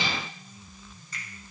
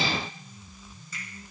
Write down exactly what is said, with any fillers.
(no speech)